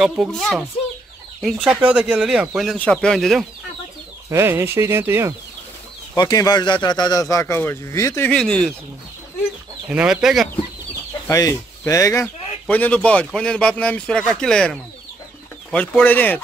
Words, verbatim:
É o pouco de sal. Um chapéu daquele ali, ó. Põe dentro do chapéu, entendeu? Ah, pode ser. É, enche aí dentro aí, ó. Ó quem vai ajudar a tratar das vacas hoje. Vitor e Vinícius. E não vai pegar. Aí, pega. Põe dentro do balde. Põe dentro do balde pra não misturar com a quilera, mano. Pode pôr aí dentro.